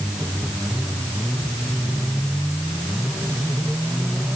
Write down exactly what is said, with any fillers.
(no speech)